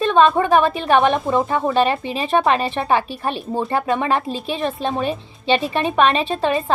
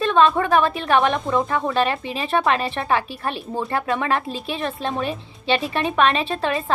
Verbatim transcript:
वाघोड गावातील गावाला पुरवठा होणाऱ्या पिण्याच्या पाण्याच्या टाकीखाली मोठ्या प्रमाणात लिकेज असल्यामुळे या ठिकाणी पाण्याचे तळे